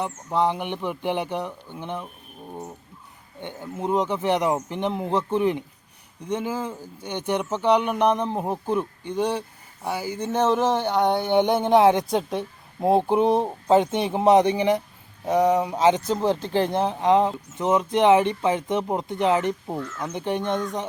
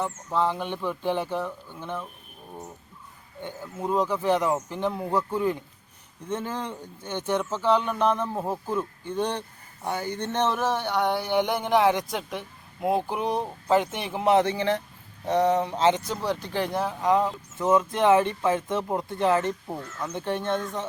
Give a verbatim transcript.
ഭാഗങ്ങളിൽ പെട്ടികളൊക്കെ ഇങ്ങനെ മുറിവൊക്കെ ഭേദമാവും. പിന്നെ മുഖക്കുരുവിന്, ഇതിന് ചെറുപ്പക്കാരിലുണ്ടാകുന്ന മുഖക്കുരു, ഇത് ഇതിൻ്റെ ഒരു ഇല ഇങ്ങനെ അരച്ചിട്ട് മുഖക്കുരു പഴുത്ത് നിൽക്കുമ്പോൾ അതിങ്ങനെ അരച്ച് പുരട്ടിക്കഴിഞ്ഞാൽ ആ ചോർച്ച ചാടി പഴുത്ത് പുറത്ത് ചാടി പോവും. അത് കഴിഞ്ഞാൽ അത്